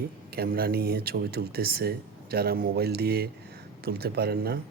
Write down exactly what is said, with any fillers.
camera নিয়ে ছবি তুলতেছে, যারা মোবাইল দিয়ে তুলতে পারেন না